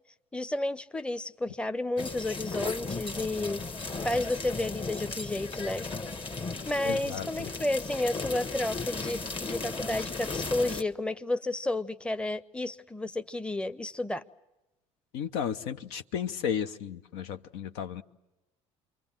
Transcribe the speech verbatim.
Justamente por isso, porque abre muitos horizontes e faz você ver a vida de outro jeito, né. Mas como é Exato. que foi, assim, a tua troca de de faculdade pra psicologia? Como é que você soube que era isso que você queria estudar? Então, eu sempre te pensei, assim, quando eu já t ainda estava